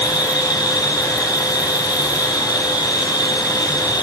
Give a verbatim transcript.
(no speech)